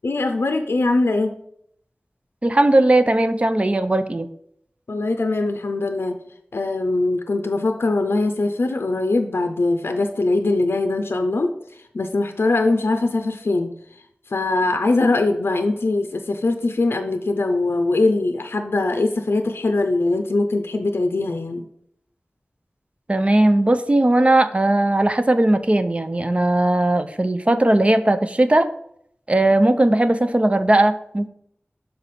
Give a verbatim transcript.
ايه اخبارك؟ ايه عامله ايه؟ الحمد لله تمام. انت عامله ايه؟ اخبارك ايه؟ والله تمام الحمد لله. أم كنت بفكر والله اسافر قريب بعد في اجازه العيد اللي جاي ده ان شاء الله. بس محتاره قوي مش عارفه اسافر فين. فعايزه رايك بقى، انتي سافرتي فين قبل كده و- وايه ال- حابه ايه السفريات الحلوه اللي انتي ممكن تحبي تعيديها يعني؟ تمام. بصي، هو انا آه على حسب المكان. يعني انا في الفتره اللي هي بتاعت الشتاء آه ممكن بحب اسافر الغردقه.